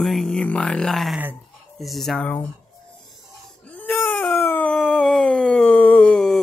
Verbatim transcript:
Bring in my land. This is our home.